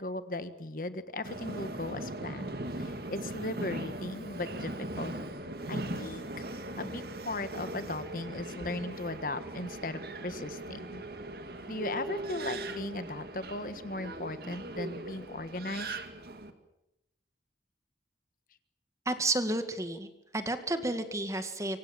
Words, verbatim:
go of the idea that everything will go as planned. It's liberating but difficult. I think a big part of adulting is learning to adapt instead of resisting. Do you ever feel like being adaptable is more important than being organized? Absolutely. Adaptability has saved